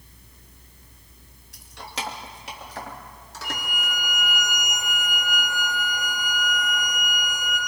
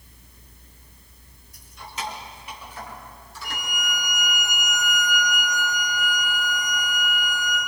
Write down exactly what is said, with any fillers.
(no speech)